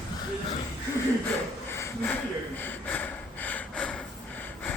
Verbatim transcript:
(no speech)